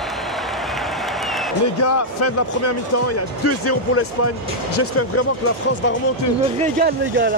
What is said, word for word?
Les gars, fin de la première mi-temps, il y a deux zéro pour l'Espagne. J'espère vraiment que la France va remonter. Je me régale les gars là.